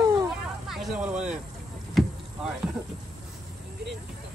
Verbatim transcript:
All right.